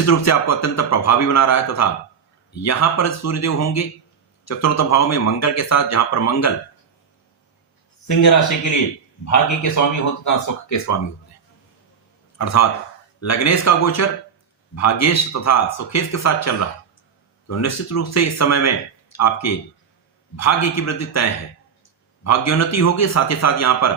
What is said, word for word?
रूप से आपको अत्यंत प्रभावी बना रहा है तथा यहां पर सूर्यदेव होंगे चतुर्थ भाव में मंगल के साथ, जहां पर मंगल सिंह राशि के लिए भाग्य के स्वामी होते हैं, सुख के स्वामी होते हैं। अर्थात लग्नेश का गोचर भाग्येश तथा सुखेश के साथ चल रहा है, तो निश्चित रूप से इस समय में आपके भाग्य की वृद्धि तय है, भाग्योन्नति होगी। साथ ही साथ यहाँ पर